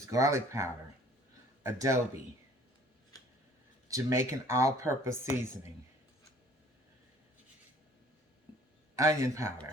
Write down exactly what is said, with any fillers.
garlic powder, adobe, Jamaican all-purpose seasoning, onion powder,